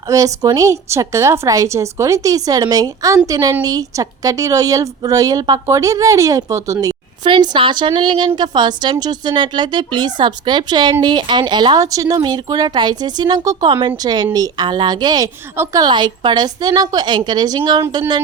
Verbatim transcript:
వేసుకొని చక్కగా ఫ్రై చేసుకొని తీసేయడమే, అంతేనండి. చక్కటి రొయ్యల రొయ్యల పకోడీ రెడీ అయిపోతుంది. ఫ్రెండ్స్, నా ఛానల్ని కనుక ఫస్ట్ టైం చూస్తున్నట్లయితే ప్లీజ్ సబ్స్క్రైబ్ చేయండి. అండ్ ఎలా వచ్చిందో మీరు కూడా ట్రై చేసి నాకు కామెంట్ చేయండి. అలాగే ఒక లైక్ పడేస్తే నాకు ఎంకరేజింగ్గా ఉంటుందండి.